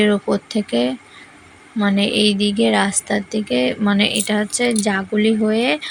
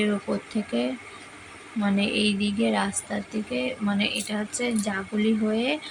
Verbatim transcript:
এর ওপর থেকে মানে এই দিকে রাস্তার দিকে মানে এটা হচ্ছে জাগুলি হয়ে